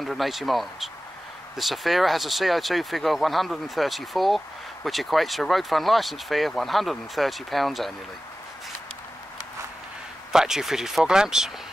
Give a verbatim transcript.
one hundred eighty miles. The Zafira has a C O two figure of one hundred thirty-four, which equates to a road fund licence fee of one hundred thirty pounds annually. Battery fitted fog lamps.